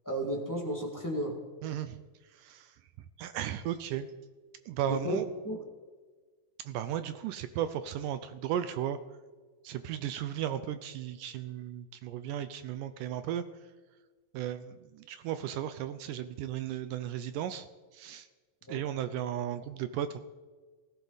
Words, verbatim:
Ah, honnêtement, je m'en sors très bien. Mmh. Ok. Bah Et toi, moi, du coup? bah moi du coup, c'est pas forcément un truc drôle, tu vois. C'est plus des souvenirs un peu qui, qui, m- qui me revient et qui me manquent quand même un peu. Euh, du coup, moi, faut savoir qu'avant, tu sais, j'habitais dans une, dans une résidence et Ouais. on avait un groupe de potes.